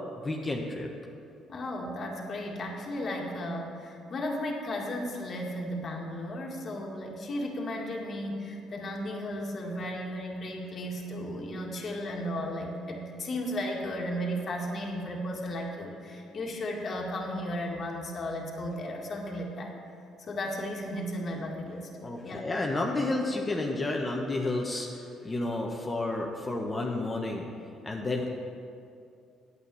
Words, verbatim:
weekend trip. Oh, that's great. Actually, like uh, one of my cousins live in the Bangalore, so like she recommended me the Nandi Hills are very very great place to you know chill and all. Like it seems very good and very fascinating for a person like you. You should uh, come here and once uh, let's go there or something like that. So that's the reason it's in my bucket list. Okay. Yeah. Yeah, Nandi Hills, you can enjoy Nandi Hills, you know, for for one morning, and then